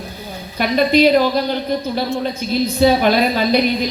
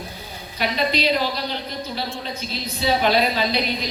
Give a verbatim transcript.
കണ്ടെത്തിയ രോഗങ്ങൾക്ക് തുടർന്നുള്ള ചികിത്സ വളരെ നല്ല രീതിയിൽ